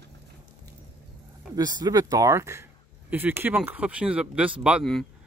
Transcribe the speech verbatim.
This is a little bit dark. If you keep on pushing the, this button,